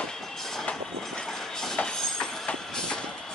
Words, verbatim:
(no speech)